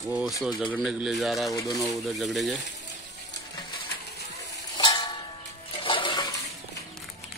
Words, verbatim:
वो उसको झगड़ने के लिए जा रहा है, वो दोनों उधर झगड़ेंगे।